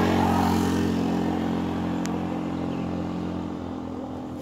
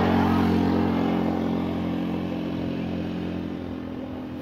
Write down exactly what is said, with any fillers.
(no speech)